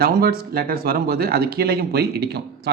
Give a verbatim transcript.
Downwards letters வரும்போது அது கீழேயும் போய் இடிக்கும். ஸோ